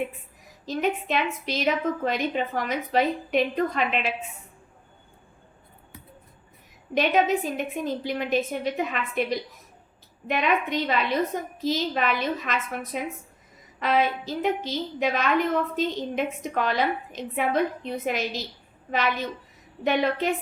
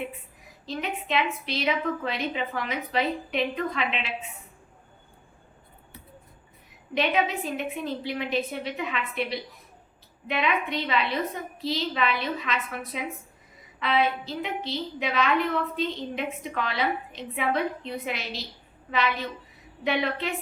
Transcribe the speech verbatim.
six. Index can speed up query performance by ten to one hundred x. Database indexing implementation with a hash table. There are three values: key, value, hash functions. Uh, in the key, the value of the indexed column, example user I D. Value, the location